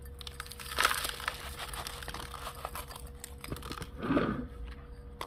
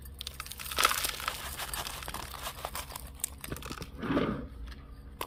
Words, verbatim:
(no speech)